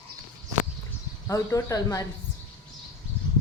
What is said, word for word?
હવે ટોટલ મારી